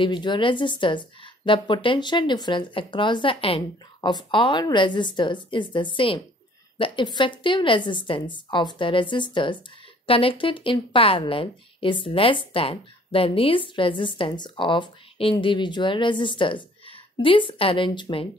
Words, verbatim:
individual resistors. The potential difference across the end of all resistors is the same. The effective resistance of the resistors connected in parallel is less than the least resistance of individual resistors. This arrangement